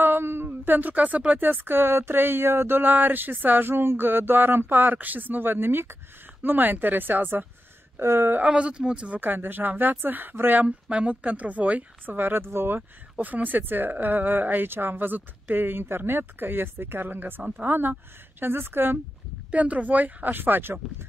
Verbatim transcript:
pentru ca să plătesc trei dolari și să ajung doar în parc și să nu văd nimic, nu mă interesează. Am văzut mulți vulcani deja în viață, vroiam mai mult pentru voi, să vă arăt vouă o frumusețe aici. Am văzut pe internet că este chiar lângă Santa Ana și am zis că pentru voi aș face-o.